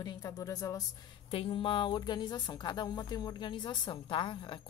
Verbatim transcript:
orientadoras, elas têm uma organização, cada uma tem uma organização, tá?